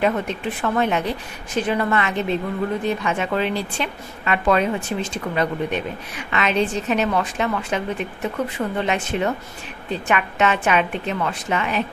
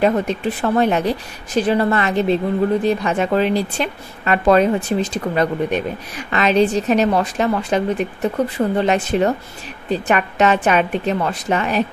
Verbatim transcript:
এটা হতে একটু সময় লাগে, সেজন্য মা আগে বেগুনগুলো দিয়ে ভাজা করে নিচ্ছে আর পরে হচ্ছে মিষ্টি কুমড়াগুলো দেবে। আর এই যেখানে মশলা মশলাগুলো দেখতে খুব সুন্দর লাগছিল, চারটা চারদিকে মশলা,